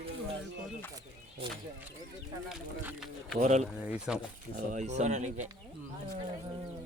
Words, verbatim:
కూరలు